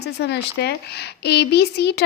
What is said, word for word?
से समझते हैं। A B C